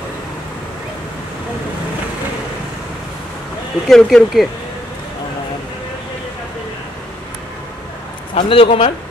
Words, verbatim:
रुकिए रुकिए रुकिए सामने देखो मैम।